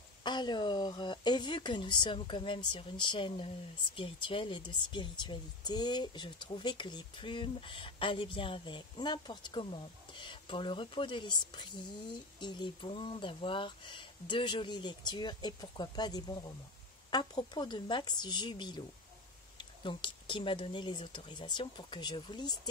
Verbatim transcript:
Alors, et vu que nous sommes quand même sur une chaîne spirituelle et de spiritualité, je trouvais que les plumes allaient bien avec, n'importe comment. Pour le repos de l'esprit, il est bon d'avoir de jolies lectures et pourquoi pas des bons romans. À propos de Max Jubilo, donc, qui m'a donné les autorisations pour que je vous lise